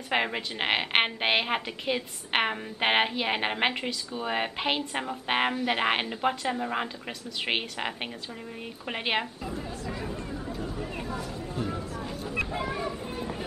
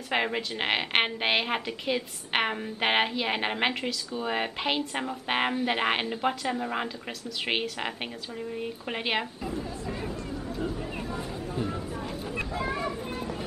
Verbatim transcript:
by original, and they had the kids um, that are here in elementary school paint some of them that are in the bottom around the Christmas tree, so I think it's really really cool idea.